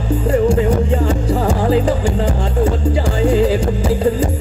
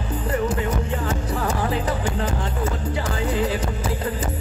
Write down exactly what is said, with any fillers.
เร็วๆอย่าช้าเลยนับไม่นานวันใจคนในถึง